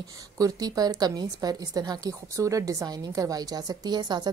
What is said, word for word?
कुर्ती पर, कमीज पर इस तरह की खूबसूरत डिज़ाइनिंग करवाई जा सकती है। साथ साथ